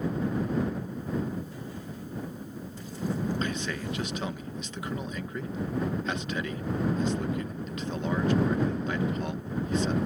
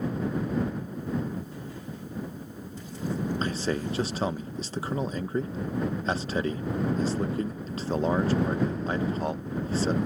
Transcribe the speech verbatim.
I say, just tell me, is the Colonel angry? Asked Teddy, as looking into the large, brightly lighted hall, he suddenly